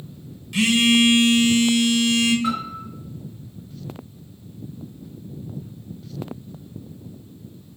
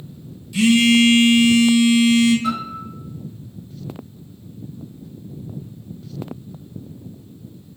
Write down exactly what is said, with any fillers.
(no speech)